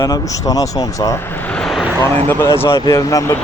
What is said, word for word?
Yəni üç dənə sonsa. Yəni indi bir acayip yerindən bir